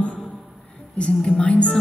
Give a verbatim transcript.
Wir sind gemeinsam